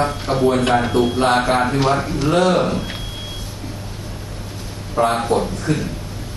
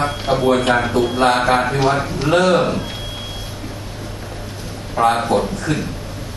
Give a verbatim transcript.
กระบวนการตุลาการพิวัตรเริ่มปรากฏขึ้น